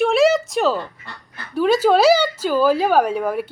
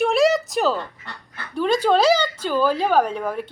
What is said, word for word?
চলে যাচ্ছ, দূরে চলে যাচ্ছ, ওলে বাবালে বাবালে।